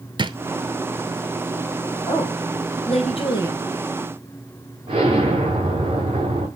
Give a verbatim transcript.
Oh, Lady Julia.